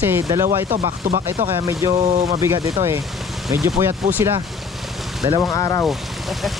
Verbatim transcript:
Kasi dalawa ito, back to back ito, kaya medyo mabigat ito eh. Medyo puyat po sila. Dalawang araw.